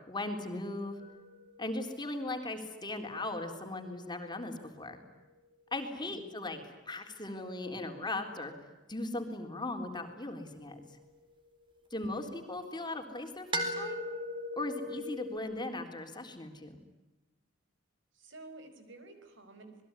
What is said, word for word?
when to move, and just feeling like I stand out as someone who's never done this before. I'd hate to like accidentally interrupt or do something wrong without realizing it. Do most people feel out of place their first time? Or is it easy to blend in after a session or two? So it's very common